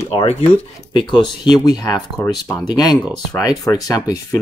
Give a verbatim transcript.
argued because here we have corresponding angles, right? For example, if you